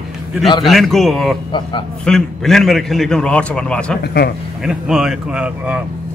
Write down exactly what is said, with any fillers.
यदि भिलेनको film villain मेरो खेल्ने एकदम रहर छ भन्नुभएको छ हैन म